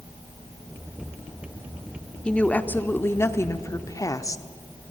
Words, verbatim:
He knew absolutely nothing of her past.